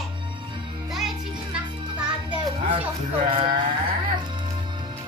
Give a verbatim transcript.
나의 지금 마스크 나왔는데 옷이 아, 없어. 그래?